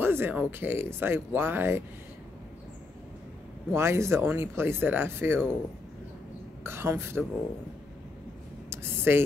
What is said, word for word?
wasn't okay. It's like, why, why is the only place that I feel comfortable, safe,